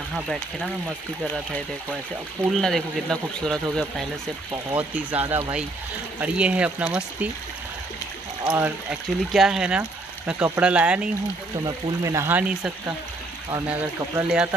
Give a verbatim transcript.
यहाँ बैठ के ना मैं मस्ती कर रहा था। ये देखो ऐसे, अब पुल ना देखो कितना खूबसूरत हो गया पहले से बहुत ही ज़्यादा भाई। और ये है अपना मस्ती। और एक्चुअली क्या है ना, मैं कपड़ा लाया नहीं हूँ तो मैं पुल में नहा नहीं सकता, और मैं अगर कपड़ा ले आता